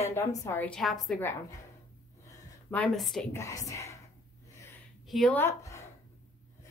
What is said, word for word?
and I'm sorry, taps the ground. My mistake, guys. Heel up,